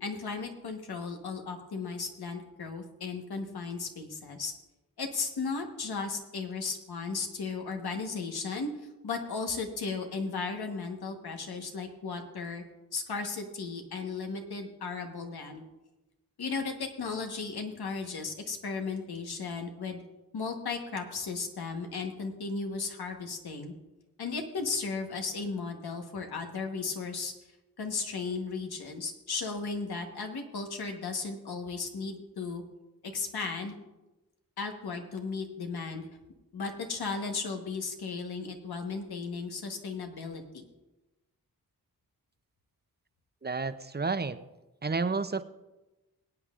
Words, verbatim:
and climate control all optimize plant growth in confined spaces. It's not just a response to urbanization, but also to environmental pressures like water, scarcity, and limited arable land. You know, the technology encourages experimentation with multi-crop system and continuous harvesting, and it could serve as a model for other resource constrained regions, showing that agriculture doesn't always need to expand outward to meet demand, but the challenge will be scaling it while maintaining sustainability. That's right. And I'm also